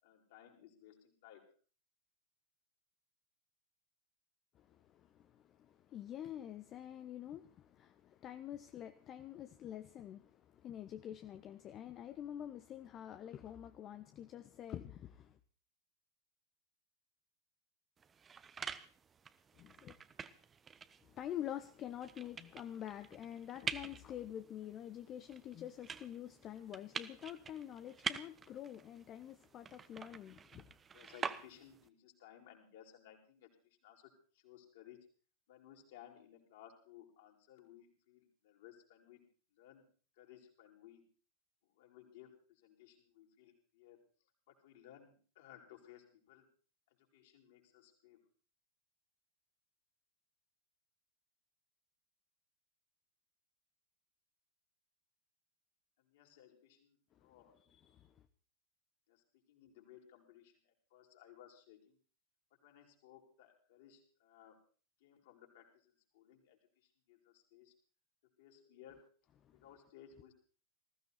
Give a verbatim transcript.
uh, time is wasting life. Yes, and you know, time is le- time is lesson in education, I can say. And I remember missing her like homework once. Teacher said, "Time lost cannot make come back," and that line stayed with me. You know, education teaches us to use time wisely. Without time, knowledge cannot grow, and time is part of learning. Yes, education teaches time, and yes, and I think education also shows courage. When we stand in a class to answer, we feel nervous. When we learn courage, when we when we give presentation, we feel fear, but we learn uh, to face people. Education makes us brave. And yes, education, you know, yeah, speaking in debate competition, at first I was shaking, but when I spoke, the courage uh, came from the practice in schooling. Education gives us stage to face fear. Without stage, we